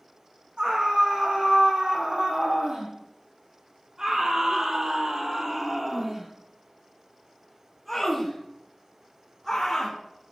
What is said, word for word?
(no speech)